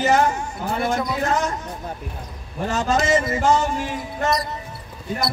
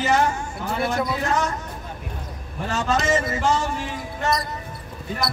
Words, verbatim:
Ang diretso mo na. Wala pa rin. Rebound ni Clark. Ilang